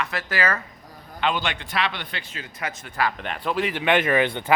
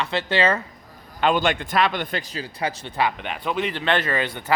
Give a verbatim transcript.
it there, I would like the top of the fixture to touch the top of that. So what we need to measure is the top.